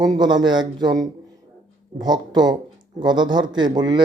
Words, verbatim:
মুকুন্দ নামে একজন ভক্ত গদাধরকে বলিলেন,